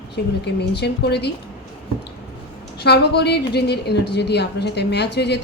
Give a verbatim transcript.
সেগুলোকে মেনশন করে দিই। সর্বোপরি রিডিংয়ের এনার্জি যদি আপনার সাথে ম্যাচ হয়ে যেত